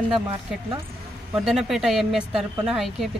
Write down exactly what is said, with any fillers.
మార్కెట్లో వర్ధనపేట ఎంఎస్ తరపున ఐకేపీ